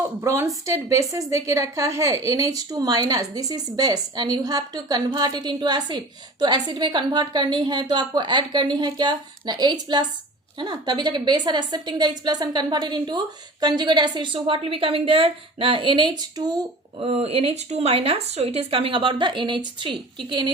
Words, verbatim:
Bronsted bases देके रखा है N H to minus, this is base and you have to convert it into acid. तो acid में convert करनी है तो आपको ऐड करनी है क्या ना H प्लस, है ना, तभी जाके base are accepting the H plus and convert it into conjugate acid. So what will be coming there ना N H to uh, N H to minus, so it is coming about the N H three, क्योंकि